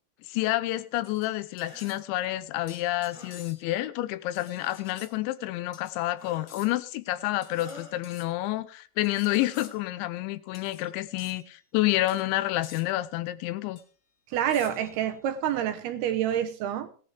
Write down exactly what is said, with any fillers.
Sí había esta duda de si la China Suárez había sido infiel, porque pues al fin, a final de cuentas terminó casada con, o no sé si casada, pero pues terminó teniendo hijos con Benjamín Vicuña y creo que sí tuvieron una relación de bastante tiempo. Claro, es que después cuando la gente vio eso,